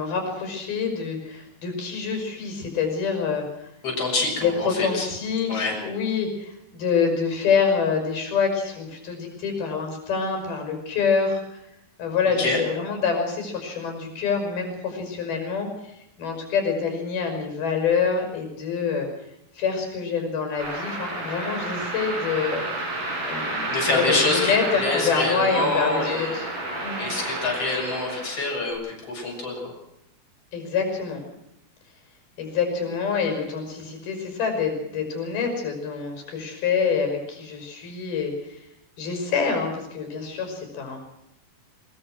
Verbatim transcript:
rapprocher de de qui je suis, c'est-à-dire, heu, Authentique en d'être en fait. authentique, Ouais. oui, de de faire, heu, des choix qui sont plutôt dictés par l'instinct, par le cœur. Heu, voilà, j'essaie OK. vraiment d'avancer sur le chemin du cœur, même professionnellement, mais en tout cas d'être alignée à mes valeurs et de, heu, faire ce que j'aime dans la vie. Enfin, vraiment j'essaye de, hem, De faire des d'être choses qui te honnête plaisent envers moi et envers réellement les et autres. Mmh. et ce que tu as réellement envie de faire, heu, au plus profond de toi, quoi. Exactement. Exactement et l'authenticité, c'est ça, d'être d'être honnête dans ce que je fais et avec qui je suis et j'essaie, hein, parce que bien sûr c'est un